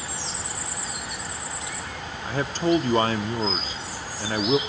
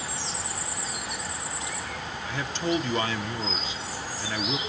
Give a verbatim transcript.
I have told you I am yours, and I will